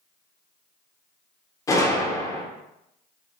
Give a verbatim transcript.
(no speech)